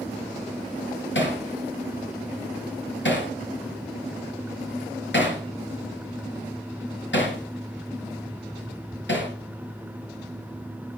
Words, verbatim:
(no speech)